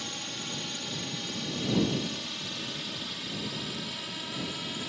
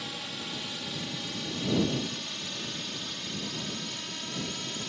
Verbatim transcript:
(no speech)